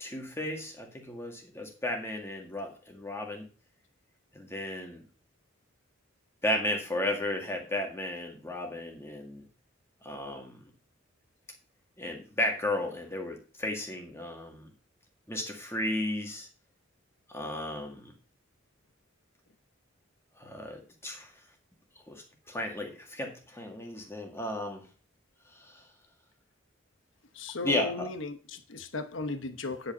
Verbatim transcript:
Two-Face, I think it was. That's Batman and, Rob, and Robin. And then Batman Forever had Batman, Robin, and um, and Batgirl, and they were facing um, Mister Freeze, um, uh, what was the Plant Lady? I forgot the Plant Lady's name. Um, So, yeah. meaning it's not only the Joker